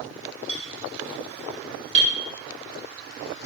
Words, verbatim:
(no speech)